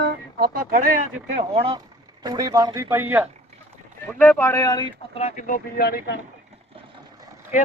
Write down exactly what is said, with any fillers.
ਆਪਾਂ ਖੜੇ ਆ ਜਿੱਥੇ ਹੁਣ ਤੂੜੀ ਬਣਦੀ ਪਈ ਆ, ਖੁੱਲੇ ਪਾੜੇ ਵਾਲੀ ਪੰਦਰਾਂ ਕਿਲੋ ਬੀਜ ਵਾਲੀ ਕਣਕ।